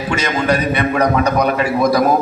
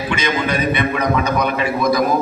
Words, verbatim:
ఇప్పుడు ఏముండదు, మేము కూడా మండపాల కాడికి పోతాము.